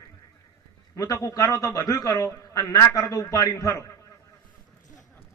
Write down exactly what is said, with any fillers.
હું તો કહું કરો તો બધું કરો અને ના કરો તો ઉપાડીને ફરો.